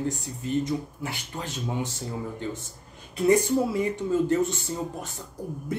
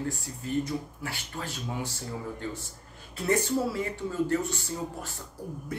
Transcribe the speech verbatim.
desse vídeo nas tuas mãos, Senhor, meu Deus. Que nesse momento, meu Deus, o Senhor possa cobrir